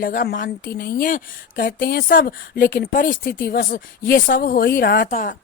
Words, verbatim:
लगा, मानती नहीं है, कहते हैं सब, लेकिन परिस्थिति बस ये सब हो ही रहा था।